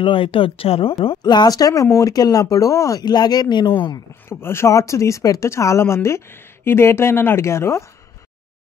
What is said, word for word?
లో అయితే వచ్చారు. లాస్ట్ టైం మేము ఊరికి వెళ్ళినప్పుడు ఇలాగే నేను షార్ట్స్ తీసి పెడితే చాలా మంది ఇది ఏ ట్రైన్ అని అడిగారు.